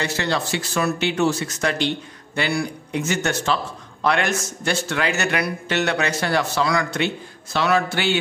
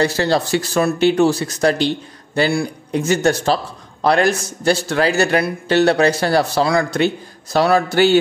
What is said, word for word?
exchange of six twenty to six thirty, then exit the stock, or else just ride the trend till the price range of seven oh three. seven oh three